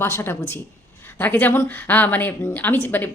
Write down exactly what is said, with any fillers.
বাসাটা বুঝি। তাকে যেমন মানে আমি মানে